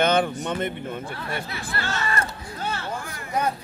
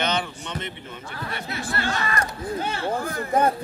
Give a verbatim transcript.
Mame bino, I'm just